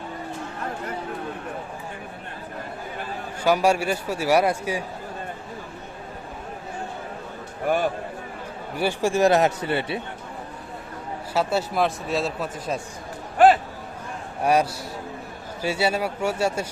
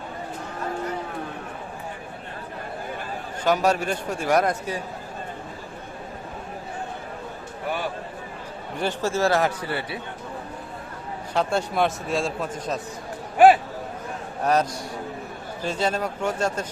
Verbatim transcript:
সোমবার বৃহস্পতিবার, আজকে বৃহস্পতিবারে হাট ছিল এটি। সাতাশ মার্চ দুই হাজার পঁচিশ আজ। আর ফ্রিজিয়ান এবং ক্রস জাতের